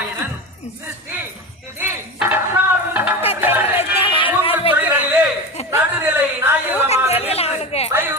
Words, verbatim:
நடுநிலை நாயகமாக